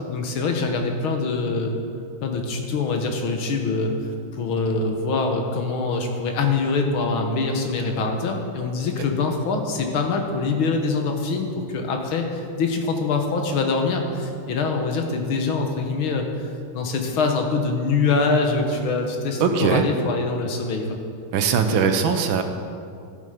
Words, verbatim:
Donc c'est vrai que j'ai regardé plein de plein de tutos, on va dire, sur YouTube, heu, pour, heu, voir comment je pourrais améliorer pour avoir un meilleur sommeil réparateur et on me disait que le bain froid, c'est pas mal pour libérer des endorphines pour qu'après, dès que tu prends ton bain froid, tu vas dormir et là, on va dire, tu es déjà entre guillemets, heu, dans cette phase un peu de nuage, tu vas tu te laisses OK. pour aller pour aller dans le sommeil, quoi. Ouais, c'est intéressant ça.